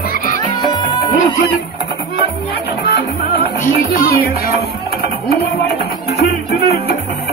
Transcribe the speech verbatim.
(no speech)